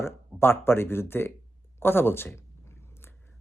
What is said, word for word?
বাটপাড়ির বিরুদ্ধে কথা বলছে।